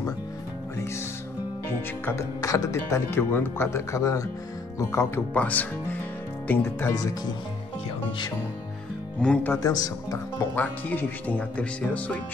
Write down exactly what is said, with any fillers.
Olha isso. Gente, cada, cada detalhe que eu ando, cada, cada local que eu passo, tem detalhes aqui que realmente chamam muito a atenção, tá? Bom, aqui a gente tem a terceira suíte.